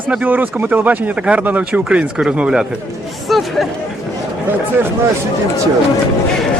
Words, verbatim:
На білоруському телебаченні так гарно навчив українською розмовляти. Супер! Це ж наші дівчата.